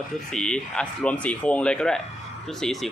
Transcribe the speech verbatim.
ชุดสีอ่ะรวมสีโครงเลยก็ได้ชุดสีสี